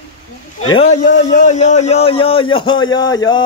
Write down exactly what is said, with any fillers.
Yo yo yo yo yo yo yo yo yo.